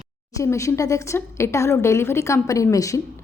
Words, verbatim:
যে মেশিনটা দেখছেন এটা হলো ডেলিভারি কোম্পানির মেশিন।